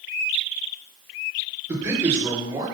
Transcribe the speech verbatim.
The pig is remarkable.